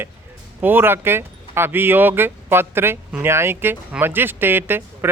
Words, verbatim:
पूरक अभियोग पत्र न्यायिक मजिस्ट्रेट